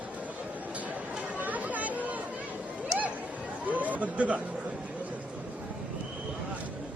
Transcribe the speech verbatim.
కొద్దిగా